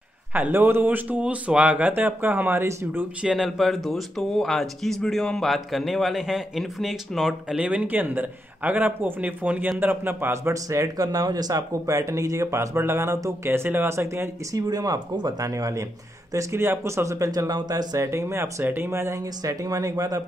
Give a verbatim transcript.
Hello दोस्तों, स्वागत है आपका हमारे इस यूट्यूब चैनल पर। दोस्तों आज की इस वीडियो में हम बात करने वाले हैं इन्फिनिक्स नोट इलेवन के अंदर अगर आपको अपने फ़ोन के अंदर अपना पासवर्ड सेट करना हो, जैसा आपको पैटर्न की जगह पासवर्ड लगाना हो तो कैसे लगा सकते हैं, इसी वीडियो में आपको बताने वाले हैं। तो इसके लिए आपको सबसे पहले चलना होता है सेटिंग में। आप सेटिंग में आ जाएंगे। सेटिंग में आने के बाद आप